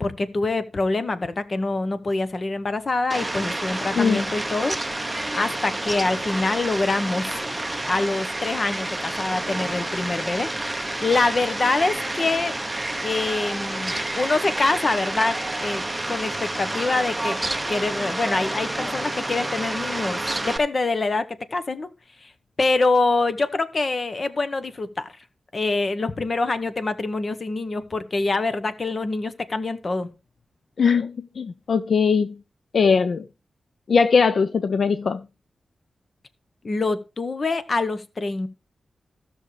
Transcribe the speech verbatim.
porque tuve problemas, ¿verdad? Que no, no podía salir embarazada y pues estuve en Mm. tratamiento y todo, hasta que al final logramos a los tres años de casada tener el primer bebé. La verdad es que eh, uno se casa, ¿verdad? Eh, con expectativa de que quiere, bueno, hay, hay personas que quieren tener niños, depende de la edad que te cases, ¿no? Pero yo creo que es bueno disfrutar eh, los primeros años de matrimonio sin niños, porque ya, ¿verdad? Que los niños te cambian todo. Ok. Em, ¿y a qué edad tuviste tu primer hijo? Lo tuve a los treinta